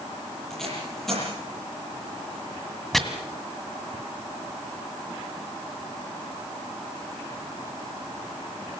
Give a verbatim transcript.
(no speech)